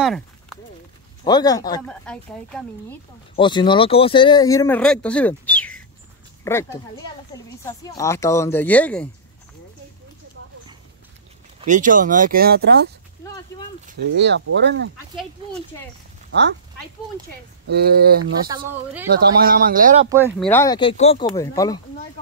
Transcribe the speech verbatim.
Oiga. Hay que hay caminito. O si no, lo que voy a hacer es irme recto, ¿sí ven? Recto. Hasta salir a la civilización. Hasta donde llegue. Pichos, ¿no se queden atrás? No, aquí vamos. Sí, apúrenle. Aquí hay punches. ¿Ah? Hay punches. Eh, no, no estamos, no estamos en la manglera, pues. Mirá, aquí hay coco, pues. No, no hay